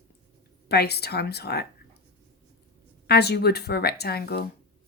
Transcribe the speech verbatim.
base times height, as you would for a rectangle.